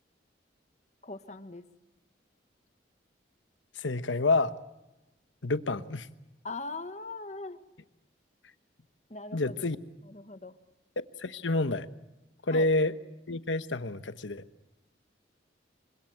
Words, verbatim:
高さんです。正解は、ルパン。あー、なるほど。じゃあ次、なるほど。最終問題。こはい。れ、繰り返した方の勝ちで。